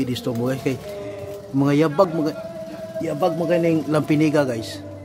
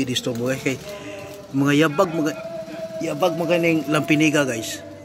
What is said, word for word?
Dito mo guys kay mga yabag mga yabag mga ning lampiniga guys.